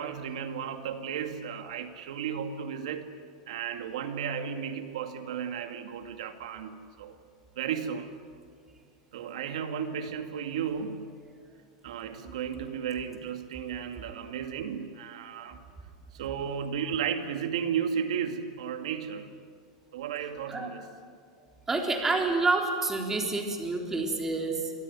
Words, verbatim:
once remain one of the place uh, I truly hope to visit, and one day I will make it possible and I will go to Japan. So very soon. So I have one question for you. Uh, it's going to be very interesting and amazing. Uh, so, do you like visiting new cities or nature? So, what are your thoughts on this? Okay, I love to visit new places